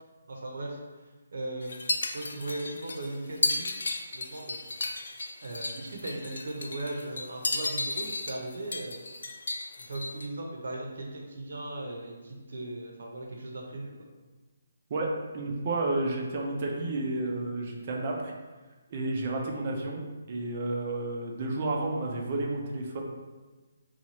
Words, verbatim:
Enfin bref, euh, toi tu voyages souvent, tu as vu quel pays le temps euh, Est-ce que tu as une anecdote de voyage euh, improbable ou drôle qui t'est arrivé euh, Je vois beaucoup d'exemples, mais par exemple quelqu'un qui vient euh, et qui te. Enfin voilà, quelque chose d'imprévu quoi. Ouais, une fois euh, j'étais en Italie et euh, j'étais à Naples et j'ai raté mon avion et euh, deux jours avant on m'avait volé mon téléphone